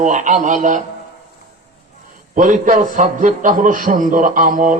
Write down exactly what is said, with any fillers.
আমালা পরীক্ষার সাবজেক্টটা হলো সুন্দর আমল।